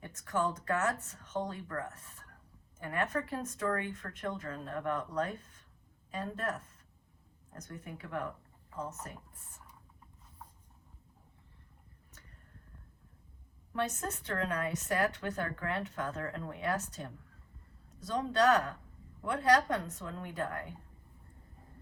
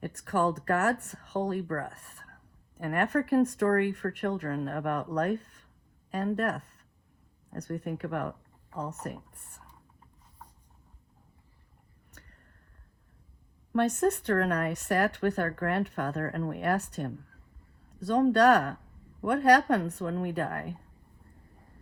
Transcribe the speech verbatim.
It's called God's Holy Breath, an African story for children about life and death as we think about All Saints. My sister and I sat with our grandfather and we asked him, "Zomda, what happens when we die?"